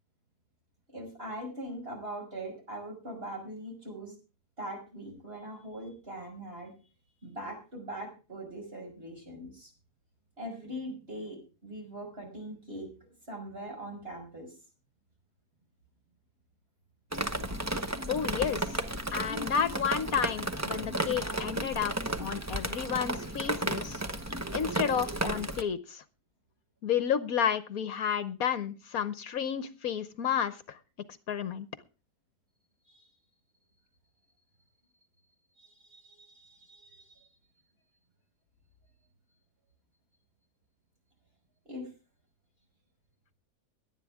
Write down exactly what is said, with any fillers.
If I think about it, I would probably choose that week when a whole gang had back to back birthday celebrations. Every day we were cutting cake somewhere on campus. Oh, yes. And that one time when the cake ended up on everyone's faces instead of on plates. We looked like we had done some strange face mask experiment. If